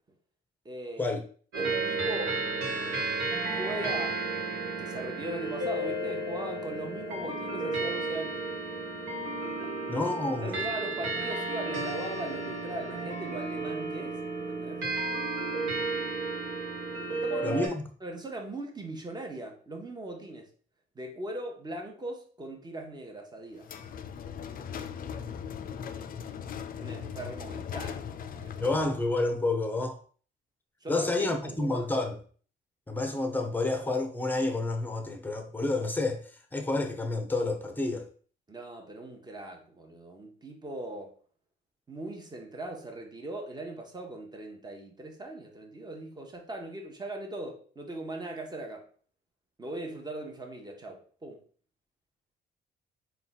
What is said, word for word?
Eh, ¿Cuál? El tipo juega, que se retiró el año pasado, ¿viste? Jugaban con los mismos botines hacía doce años. No. Se jugaba los partidos, iban, los lavaban, los lustraban. Imagínate lo alemán que es. Estamos hablando de una persona multimillonaria, los mismos botines. De cuero blancos con tiras negras, Adidas. Lo banco igual un poco, ¿no? doce años me parece un montón. Me parece un montón. Podría jugar un año con unos mismos botines, pero boludo, no sé. Hay jugadores que cambian todos los partidos. No, pero un crack, boludo. Un tipo muy centrado. Se retiró el año pasado con treinta y tres años, treinta y dos. Dijo, ya está, no quiero, ya gané todo. No tengo más nada que hacer acá. Me voy a disfrutar de mi familia, chao. Pum.